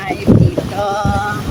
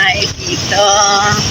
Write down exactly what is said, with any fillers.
Ay, dito.